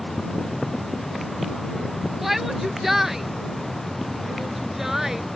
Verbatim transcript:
Why won't you die? Why won't you die?